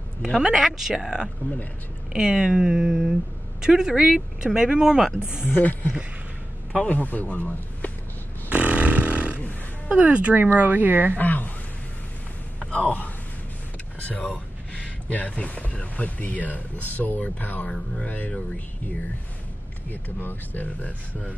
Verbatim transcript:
Yep. Coming at ya. Coming at you. In two to three to maybe more months. Probably, hopefully one month. Look at this dreamer over here. Ow. Oh. So, yeah, I think I'm gonna put the, uh, the solar power right over here to get the most out of that sun.